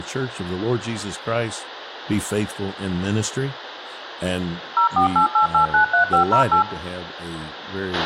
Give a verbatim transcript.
Church of the Lord Jesus Christ be faithful in ministry. And we are delighted to have a very